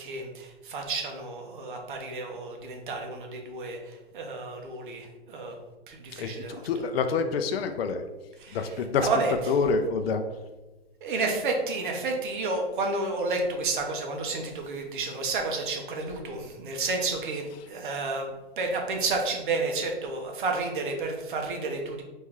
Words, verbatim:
che facciano uh, apparire o diventare uno dei due uh, ruoli uh, più difficili. Tu, la tua impressione qual è? Da, da spettatore o da... In effetti, in effetti io quando ho letto questa cosa, quando ho sentito che dicevano questa cosa ci ho creduto, nel senso che uh, per, a pensarci bene, certo fa ridere, per far ridere tu